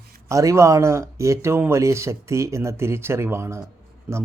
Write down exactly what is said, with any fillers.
അറിവാണ് ഏറ്റവും വലിയ ശക്തി എന്ന തിരിച്ചറിവാണ്